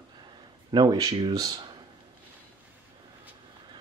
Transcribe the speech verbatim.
no issues.